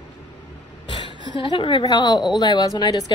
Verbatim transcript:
I don't remember how old I was when I discovered